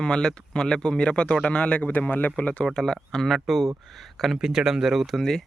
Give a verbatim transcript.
మల్లె మల్లెపూ మిరప తోటనా లేకపోతే మల్లెపూల తోటలా అన్నట్టు కనిపించడం జరుగుతుంది.